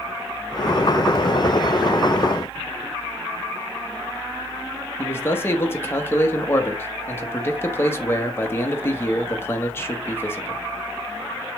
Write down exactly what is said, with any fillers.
He was thus able to calculate an orbit and to predict the place where, by the end of the year, the planet should be visible.